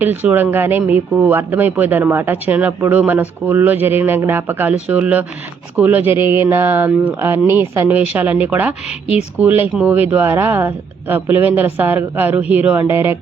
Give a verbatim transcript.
Title చూడంగానే మీకు అర్థమైపోయింది అనమాట. చిన్నప్పుడు మన స్కూల్లో జరిగిన జ్ఞాపకాలు, స్కూల్లో స్కూల్లో జరిగిన అన్ని సన్నివేశాలన్నీ కూడా ఈ స్కూల్ లైఫ్ మూవీ ద్వారా పులివెందుల సార్ గారు హీరో అండ్ డైరెక్టర్